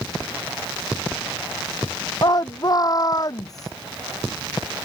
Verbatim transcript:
Advance!